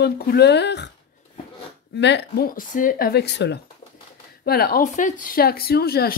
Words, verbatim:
bonne couleur, mais bon, c'est avec cela. Voilà, en fait, chez Action, j'ai acheté